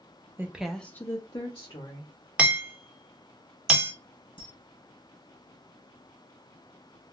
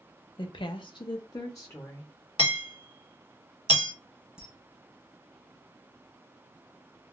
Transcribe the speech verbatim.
They passed to the third story.